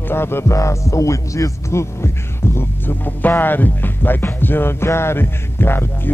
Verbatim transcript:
da da da, so it just took me. Hooked to my body like John Gotti. Gotta give